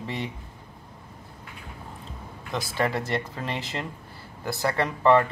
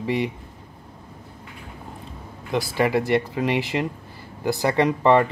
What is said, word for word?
be the strategy explanation. The second part